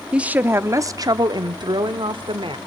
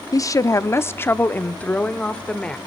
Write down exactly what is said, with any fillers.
He should have less trouble in throwing off the mat.